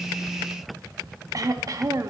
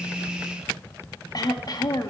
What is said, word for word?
(no speech)